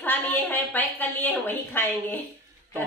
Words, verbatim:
खा लिए हैं, पैक कर लिए हैं, वही खाएंगे। तो